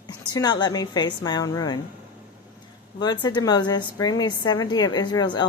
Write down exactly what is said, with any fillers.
Do not let me face my own ruin. The Lord said to Moses, bring me seventy of Israel's elders